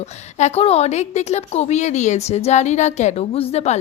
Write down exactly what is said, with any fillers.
এখন অনেক দেখলাম কমিয়ে দিয়েছে, জানি না কেন, বুঝতে পারলাম